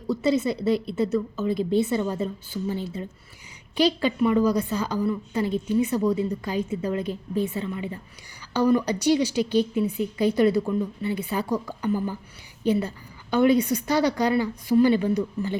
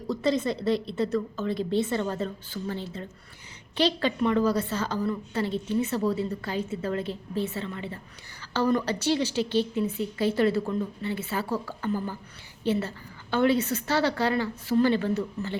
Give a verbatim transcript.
ಉತ್ತರಿಸದೆ ಇದ್ದದ್ದು ಅವಳಿಗೆ ಬೇಸರವಾದರೂ ಸುಮ್ಮನೆ ಇದ್ದಳು. ಕೇಕ್ ಕಟ್ ಮಾಡುವಾಗ ಸಹ ಅವನು ತನಗೆ ತಿನ್ನಿಸಬಹುದೆಂದು ಕಾಯುತ್ತಿದ್ದವಳಿಗೆ ಬೇಸರ ಮಾಡಿದ. ಅವನು ಅಜ್ಜಿಗಷ್ಟೇ ಕೇಕ್ ತಿನ್ನಿಸಿ ಕೈ ತೊಳೆದುಕೊಂಡು ನನಗೆ ಸಾಕು ಅಮ್ಮಮ್ಮ ಎಂದ. ಅವಳಿಗೆ ಸುಸ್ತಾದ ಕಾರಣ ಸುಮ್ಮನೆ ಬಂದು ಮಲಗಿ